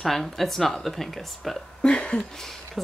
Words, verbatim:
time. It's not the pinkest, but